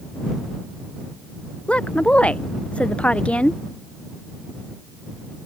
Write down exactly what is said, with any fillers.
"Look, my boy," said the pot again.